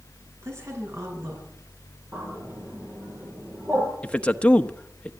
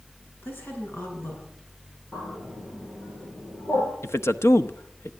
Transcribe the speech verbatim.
This had an odd look. If it's a tube, it